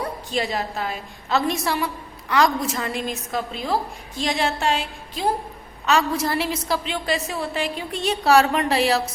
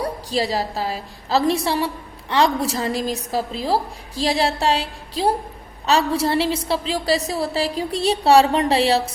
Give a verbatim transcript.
किया जाता है। अग्निशामक आग बुझाने में इसका प्रयोग किया जाता है। क्यों आग बुझाने में इसका प्रयोग कैसे होता है? क्योंकि ये कार्बन डाइऑक्साइड